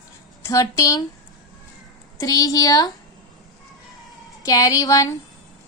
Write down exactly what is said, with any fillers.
thirteen, three here, carry one,